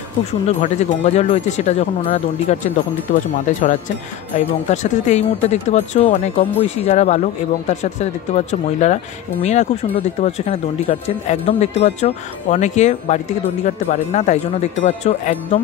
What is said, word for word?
খুব সুন্দর ঘটে যে গঙ্গা জল রয়েছে সেটা যখন ওনারা দণ্ডি কাটছেন তখন দেখতে পাচ্ছ মাথায় ছড়াচ্ছেন। এবং তার সাথে সাথে এই মুহূর্তে দেখতে পাচ্ছ অনেক কম বয়সী যারা বালক এবং তার সাথে সাথে দেখতে পাচ্ছ মহিলারা এবং মেয়েরা খুব সুন্দর দেখতে পাচ্ছ এখানে দণ্ডি কাটছেন। একদম দেখতে পাচ্ছ অনেকে বাড়ি থেকে দণ্ডি কাটতে পারেন না, তাই জন্য দেখতে পাচ্ছ একদম